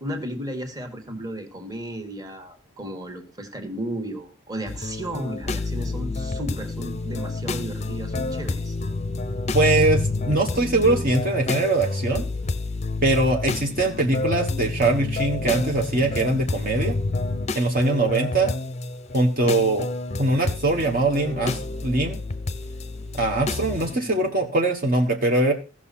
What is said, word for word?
una película ya sea, por ejemplo, de comedia, como lo que fue Scary Movie, o, o de acción. Las acciones son súper, son demasiado divertidas, son chéveres. Pues no estoy seguro si entra en el género de acción, pero existen películas de Charlie Sheen que antes hacía que eran de comedia en los años noventa, junto con un actor llamado Lim, Lim uh, Armstrong. No estoy seguro cuál era su nombre, pero era,